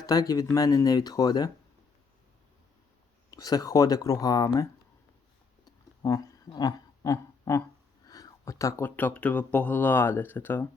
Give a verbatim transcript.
так і від мене не відходить. Все ходить кругами. О, о, о, о. Отак от, так тебе погладити, так?